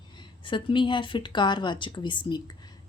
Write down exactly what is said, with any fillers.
ਸੱਤਵੀਂ ਹੈ ਫਿਟਕਾਰ ਵਾਚਕ ਵਿਸਮਿਕ।